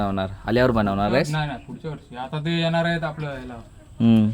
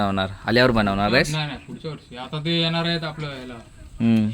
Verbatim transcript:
बनवणार आल्यावर बनवणार आहेस? नाही नाही पुढच्या वर्षी. आता ते येणार आहेत आपलं ह्याला